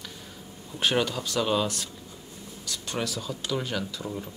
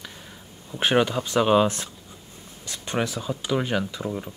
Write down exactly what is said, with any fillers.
혹시라도 합사가 스푼에서 헛돌지 않도록 이렇게